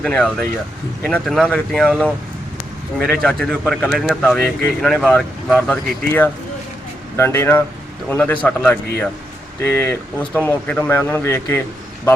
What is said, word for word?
ਨਿਆਲ ਦਾ ਹੀ ਆ। ਇਹਨਾਂ ਤਿੰਨਾਂ ਵਿਅਕਤੀਆਂ ਵੱਲੋਂ ਮੇਰੇ ਚਾਚੇ ਦੇ ਉੱਪਰ ਇਕੱਲੇ ਦੀ ਹੱਤਾ ਵੇਖ ਕੇ ਇਹਨਾਂ ਨੇ ਵਾਰ ਵਾਰਦਾਤ ਕੀਤੀ ਆ ਡੰਡੇ ਨਾਲ, ਤੇ ਉਹਨਾਂ ਦੇ ਸੱਟ ਲੱਗ ਗਈ ਆ। ਤੇ ਉਸ ਤੋਂ ਮੌਕੇ ਤੋਂ ਮੈਂ ਉਹਨਾਂ ਨੂੰ ਵੇਖ ਕੇ